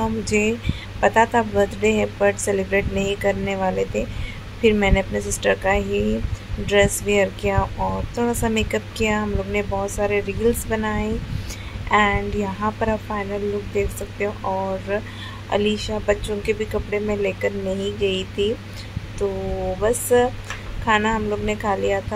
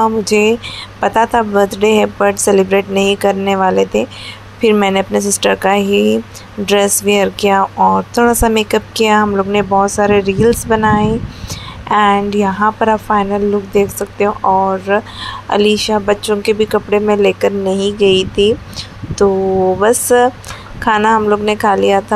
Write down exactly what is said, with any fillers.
मुझे पता था बर्थडे है बट सेलिब्रेट नहीं करने वाले थे। फिर मैंने अपने सिस्टर का ही ड्रेस वेयर किया और थोड़ा सा मेकअप किया। हम लोग ने बहुत सारे रील्स बनाए एंड यहाँ पर आप फाइनल लुक देख सकते हो। और अलीशा बच्चों के भी कपड़े मैं लेकर नहीं गई थी, तो बस खाना हम लोग ने खा लिया था।